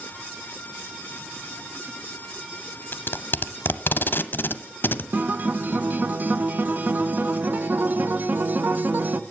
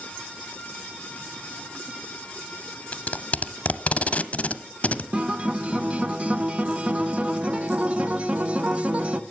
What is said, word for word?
(no speech)